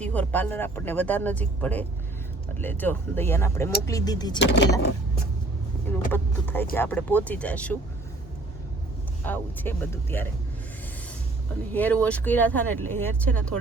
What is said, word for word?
તિહોર parlour આપણને વધારે નજીક પડે એટલે જો દયાને આપણે મોકલી દીધી છે પહેલાં એનું પત્તું થાય કે આપણે પહોંચી જઈશું આવું છે બધું ત્યારે અને હેર વોશ કર્યા હતા ને એટલે હેર છે ને થોડા